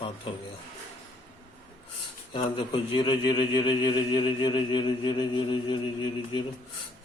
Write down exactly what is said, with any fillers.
सात हो गया। यहाँ देखो zero zero zero zero zero zero zero zero zero zero zero zero